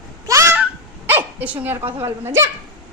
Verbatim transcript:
এর সঙ্গে আর কথা বলবো না, যা।